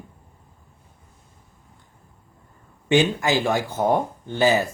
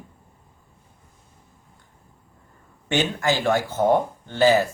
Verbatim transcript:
เป็นไอลอยขอ less